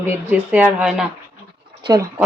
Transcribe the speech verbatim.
Bed ড্রেসে আর হয় না। চলো।